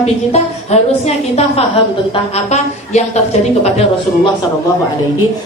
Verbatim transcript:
Nabi kita, harusnya kita paham tentang apa yang terjadi kepada Rasulullah shallallahu alaihi